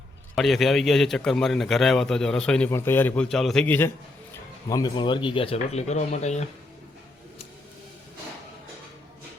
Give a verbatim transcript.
વાડીએથી આવી ગયા છે, ચક્કર મારીને ઘરે આવ્યા તો જો રસોઈની પણ તૈયારી ફૂલ ચાલુ થઈ ગઈ છે. મમ્મી પણ વર્ગી ગયા છે રોટલી કરવા માટે અહીંયા.